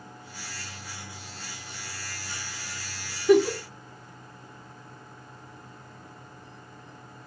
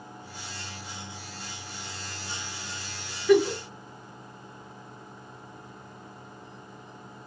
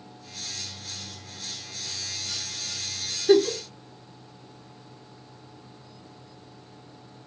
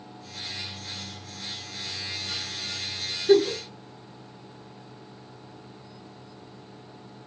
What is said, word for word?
(no speech)